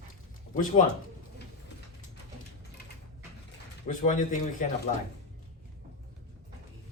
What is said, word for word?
Which one? Which one you think we can apply?